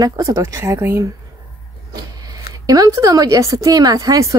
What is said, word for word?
az adottságaim. Én nem tudom, hogy ezt a témát hányszor